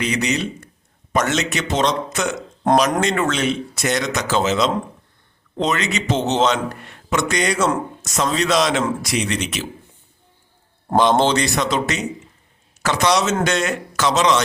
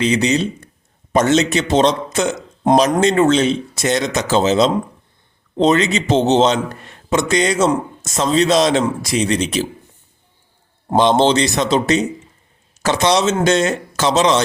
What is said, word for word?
രീതിയിൽ പള്ളിക്ക് പുറത്ത് മണ്ണിനുള്ളിൽ ചേരത്തക്ക വിധം ഒഴുകിപ്പോകുവാൻ പ്രത്യേകം സംവിധാനം ചെയ്തിരിക്കും. മാമോദീസ തൊട്ടി കർത്താവിൻ്റെ ഖബറായി